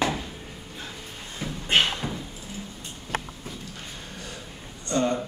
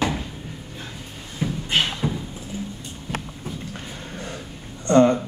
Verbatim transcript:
Uh,